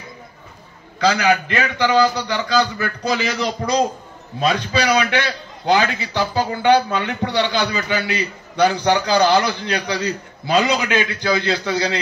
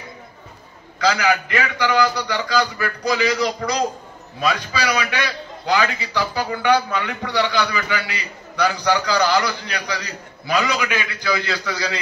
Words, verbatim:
కానీ ఆ డేట్ తర్వాత దరఖాస్తు పెట్టుకోలేదు, అప్పుడు మర్చిపోయినామంటే వాడికి తప్పకుండా మళ్ళీ ఇప్పుడు దరఖాస్తు పెట్టండి, దానికి సర్కారు ఆలోచన చేస్తుంది, మళ్ళీ ఒక డేట్ ఇచ్చి అవి చేస్తుంది. కానీ